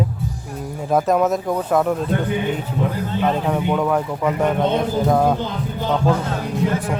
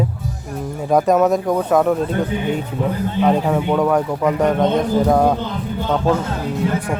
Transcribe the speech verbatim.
রাতে আমাদেরকে অবশ্য আরও রেডি করতে হয়েছিল। আর এখানে বড় ভাই গোপালদার রাজেশ এরা পাপড়